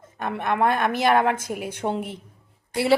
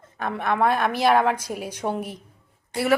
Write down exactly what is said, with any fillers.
আমার আমি আর আমার ছেলে সঙ্গী এগুলো